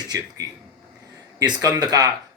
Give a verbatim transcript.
चित की। स्कंद का